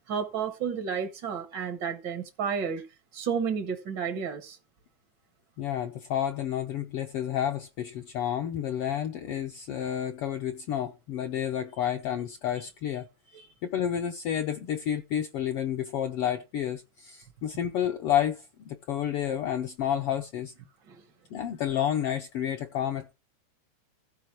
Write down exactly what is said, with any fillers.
how powerful the lights are and that they inspired so many different ideas. Yeah, the far the northern places have a special charm. The land is uh, covered with snow. The days are quiet and the sky is clear. People who visit say that they feel peaceful even before the light appears. The simple life, the cold air, and the small houses, and the long nights create a calm